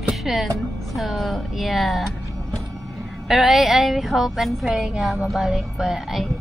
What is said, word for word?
So yeah. Pero I I hope and pray nga mabalik pa. I